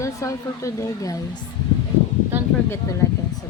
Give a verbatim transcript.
That's all for today, guys. Don't forget to like and subscribe.